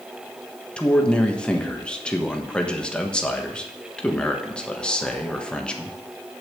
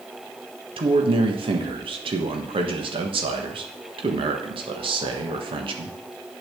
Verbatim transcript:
To ordinary thinkers, to unprejudiced outsiders, to Americans, let us say, or Frenchmen,